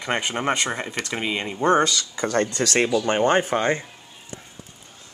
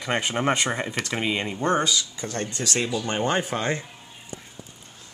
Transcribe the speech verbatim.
connection. I'm not sure if it's going to be any worse because I disabled my Wi-Fi.